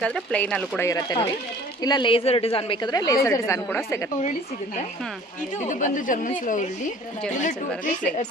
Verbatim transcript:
ಬೇಕಾದ್ರೆ ಪ್ಲೈನ್ ಅಲ್ಲೂ ಕೂಡ ಇರುತ್ತೆ ನೋಡಿ. ಇಲ್ಲ ಲೇಸರ್ ಡಿಸೈನ್ ಬೇಕಾದ್ರೆ ಲೇಸರ್ ಡಿಸೈನ್ ಕೂಡ ಸಿಗುತ್ತೆ. ಉರುಳಿ ಸಿಗುತ್ತೆ. ಇದು ಬಂದು ಜರ್ಮನ್ ಸಿಲ್ವರ್ ಉರುಳಿ, ಜರ್ಮನ್ ಸಿಲ್ವರ್